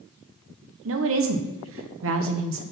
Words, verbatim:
No, it isn't. Resilience